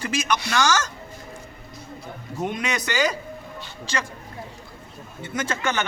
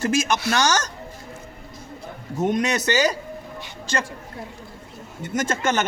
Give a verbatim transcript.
भी अपना घूमने से चक जितने चक्कर लगा